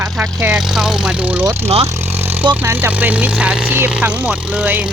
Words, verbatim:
ถ้าแค่เข้ามาดูรถเนาะพวกนั้นจะเป็นมิจฉาชีพทั้งหมดเลย